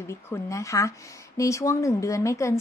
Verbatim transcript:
ชีวิตคุณนะคะในช่วงหนึ่งเดือนไม่เกิน